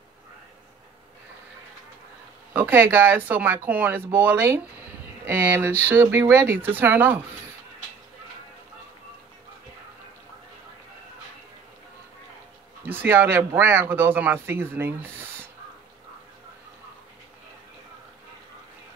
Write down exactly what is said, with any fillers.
Okay, guys, so my corn is boiling, and it should be ready to turn off. You see how they're brown, because those are my seasonings.